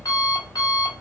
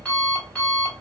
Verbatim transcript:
(no speech)